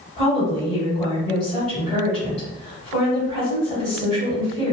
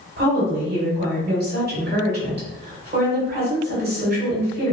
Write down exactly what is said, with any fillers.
Probably he required no such encouragement, for in the presence of his social inferior